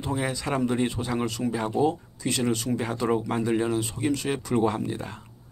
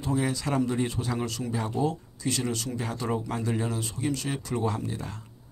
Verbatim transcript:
통해 사람들이 조상을 숭배하고 귀신을 숭배하도록 만들려는 속임수에 불과합니다.